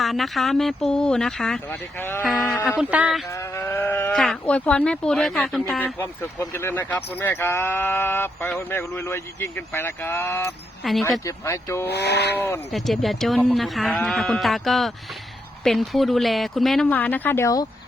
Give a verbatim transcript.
นะคะแม่ปูนะคะสวัสดีครับค่ะคุณตาค่ะอวยพรแม่ปูด้วยค่ะคุณตาความสุขความเจริญนะครับคุณแม่ครับไปคุณแม่รวยๆยิ่งๆขึ้นไปนะครับอันนี้ก็เจ็บหายจนแต่เจ็บอย่าจนนะคะนะคะคุณตาก็เป็นผู้ดูแลคุณแม่น้ำหวานนะคะเดี๋ยว